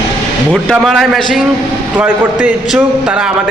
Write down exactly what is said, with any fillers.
ভুট্টা মাড়াই মেশিন ক্রয় করতে ইচ্ছুক তারা আমাদের